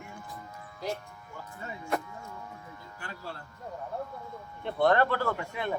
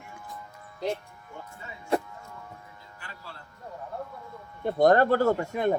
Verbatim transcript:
போறா போட்டுக்கோ, பிரச்சனை இல்லை.